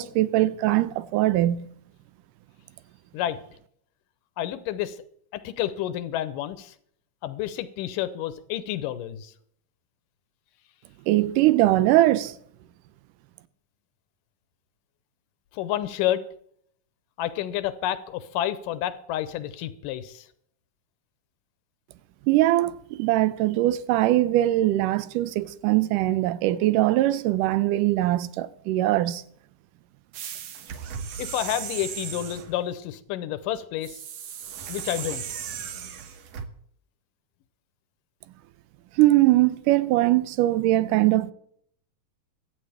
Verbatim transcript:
people can't afford it. Right. I looked at this ethical clothing brand once. A basic t shirt was eighty dollars. eighty dollars. For one shirt, I can get a pack of five for that price at a cheap place. Yeah, but those five will last you six months and eighty dollars one will last years. If I have the eighty dollars to spend in the first place, which I don't. Hmm, fair point. So we are kind of